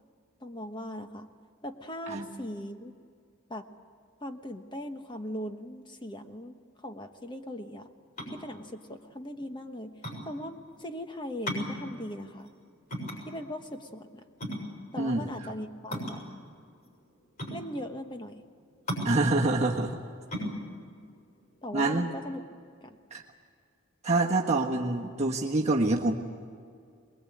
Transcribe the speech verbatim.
ต้องมองว่านะคะแบบภาพสีแบบความตื่นเต้นความลุ้นเสียงของแบบซีรีส์เกาหลีอะที่เป็นหนังสืบสวนเขาทำได้ดีมากเลยแต่ว่าซีรีส์ไทยอย่างนี้ก็ทำดีนะคะที่เป็นพวกสืบสวนอะแต่ว่ามันอาจจะมีความแบบเล่นเยอะเกินไปหน่อยแต่ว่ามันก็สนุกกันถ้าถ้าตองเป็นดูซีรีส์เกาหลีผม